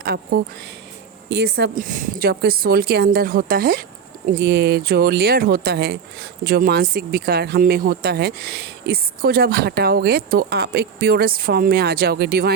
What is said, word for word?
आपको ये सब जो आपके सोल के अंदर होता है, ये जो लेयर होता है, जो मानसिक विकार हम में होता है, इसको जब हटाओगे तो आप एक प्योरेस्ट फॉर्म में आ जाओगे, डिवाइन